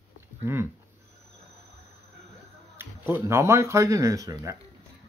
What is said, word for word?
うん。これ名前書いてないですよね。